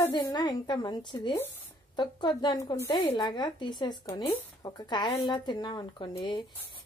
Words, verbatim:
తిన్నా ఇంకా మంచిది. తొక్కొద్దనుకుంటే ఇలాగా తీసేసుకొని ఒక కాయల్లా తిన్నామనుకోండి